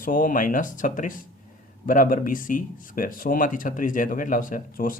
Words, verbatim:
સો minus છત્રીસ બરાબર BC square. સો માંથી છત્રીસ જાય તો કેટલા આવશે? ચોસઠ.